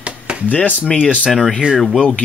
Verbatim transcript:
This media center here will